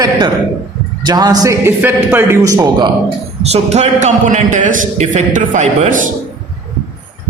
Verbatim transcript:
Effector जहां से effect produce होगा. So third component is effector fibres.